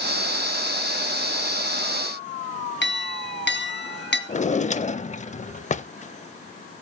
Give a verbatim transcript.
(no speech)